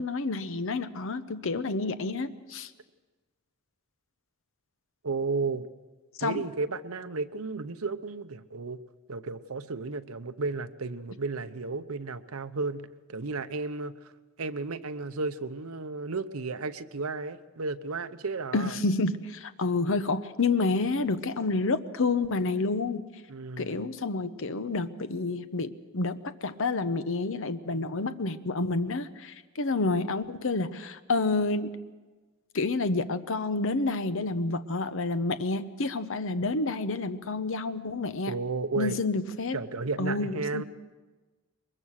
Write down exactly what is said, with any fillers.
nói này nói nọ, kiểu kiểu là như vậy á. Ồ, thế thì Xong cái bạn nam đấy cũng đứng giữa cũng kiểu kiểu kiểu khó xử ấy nhỉ, kiểu một bên là tình, một bên là hiếu, bên nào cao hơn, kiểu như là em em với mẹ anh rơi xuống ờ, nước thì anh sẽ cứu ai ấy, bây giờ cứu ai cũng chết à. ừ hơi khổ, nhưng mà được cái ông này rất thương bà này luôn. Ừ. Kiểu xong rồi kiểu đợt bị bị đợt bắt gặp á là mẹ với lại bà nội bắt nạt vợ mình đó, cái xong rồi ông cũng kêu là ờ, kiểu như là vợ con đến đây để làm vợ và làm mẹ chứ không phải là đến đây để làm con dâu của mẹ, Ồ, nên ui, xin được phép. kiểu kiểu hiện ừ đại ha.